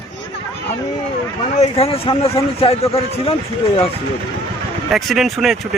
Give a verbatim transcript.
আমি মানে এখানে সামনাসামনি চায়ের দোকানে ছিলাম, ছুটে আসছি। অ্যাক্সিডেন্ট শুনে ছুটে